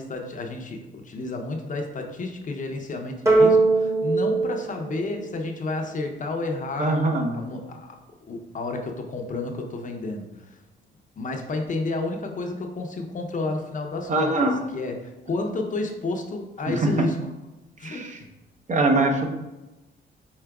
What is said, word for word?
a gente utiliza muito da estatística e gerenciamento de risco, não para saber se a gente vai acertar ou errar uhum. a, a, a hora que eu estou comprando ou que eu estou vendendo, mas para entender a única coisa que eu consigo controlar no final das contas, uhum. que é quanto eu estou exposto a esse risco. Cara, mas